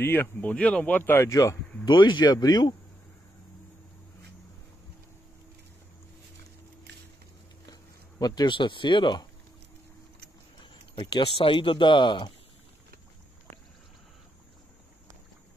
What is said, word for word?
Dia, bom dia, não, boa tarde, ó, dois de abril. Uma terça-feira, ó. Aqui é a saída da